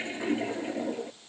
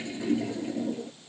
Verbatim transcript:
(no speech)